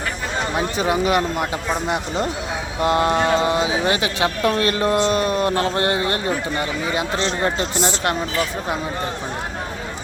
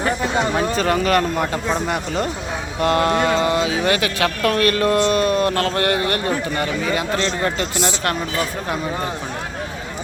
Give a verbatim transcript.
మంచి రంగులు అన్నమాట పొడమేకలు. ఇవైతే చెప్పడం వీళ్ళు నలభై ఐదు వేలు చెబుతున్నారు. మీరు ఎంత రేటు పెట్టి వచ్చినది కామెంట్ బాక్స్లో కామెంట్ చెప్పండి.